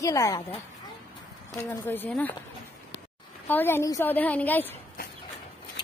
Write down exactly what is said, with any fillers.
के लाया था सौजन को इसे ना और जाने की सौ दिखाई नहीं गाइस